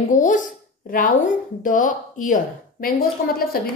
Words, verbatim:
Mangoes round the year. Mangoes का मतलब सभी